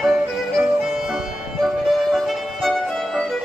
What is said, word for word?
(no speech)